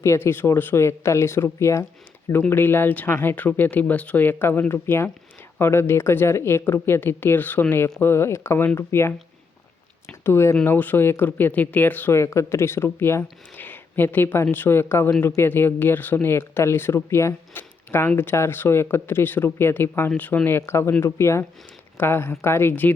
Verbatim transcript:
રૂપિયાથી સોળસો એકતાલીસ રૂપિયા, ડુંગળી લાલ છાસઠ રૂપિયાથી બસો એકાવન રૂપિયા, અડદ એક હજાર એક રૂપિયાથી તેરસો ને એકાવન રૂપિયા, તુવેર નવસો એક રૂપિયાથી તેરસો એકત્રીસ રૂપિયા, મેથી પાંચસો એકાવન રૂપિયાથી અગિયારસો ને એકતાલીસ રૂપિયા, કાંગ ચારસો એકત્રીસ રૂપિયાથી પાંચસો ને એકાવન રૂપિયા, કા કારી જીર